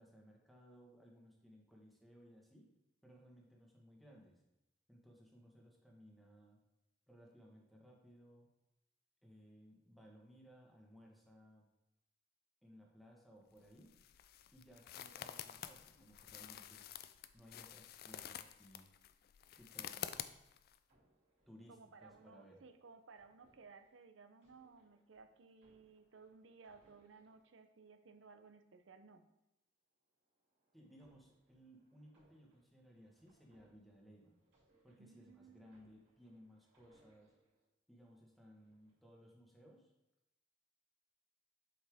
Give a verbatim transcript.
Plaza de Mercado, algunos tienen Coliseo y así, pero realmente no son muy grandes. Entonces uno se los camina relativamente rápido, eh, va y lo mira, almuerza en la plaza o por ahí, y ya como que realmente no hay otras plazas turísticas como para uno, para ver. Sí, como para uno quedarse, digamos, no, me quedo aquí todo un día o toda una noche así haciendo algo en especial, no. Sí, digamos, el único que yo consideraría así sería Villa de Leyva, porque sí es más grande, tiene más cosas, digamos, están todos los museos,